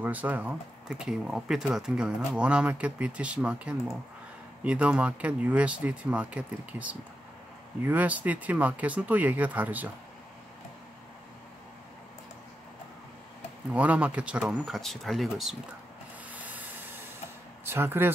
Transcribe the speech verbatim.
이걸 써요. 특히 뭐 업비트 같은 경우에는 원화 마켓, 비티씨 마켓, 뭐 이더 마켓, 유에스디티 마켓 이렇게 있습니다. 유에스디티 마켓은 또 얘기가 다르죠. 원화 마켓처럼 같이 달리고 있습니다. 자, 그래서